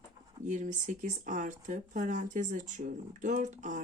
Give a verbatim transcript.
yirmi sekiz artı parantez açıyorum. dört artı